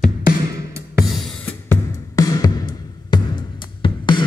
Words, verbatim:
(no speech)